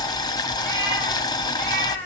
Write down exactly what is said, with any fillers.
(no speech)